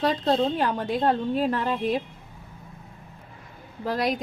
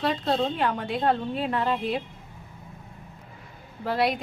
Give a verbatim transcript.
Cut करून यामध्ये घालून घेणार आहे. बघा इथे